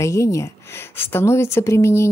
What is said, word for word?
становится применение